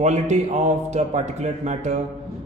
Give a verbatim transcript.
quality of the particulate matter,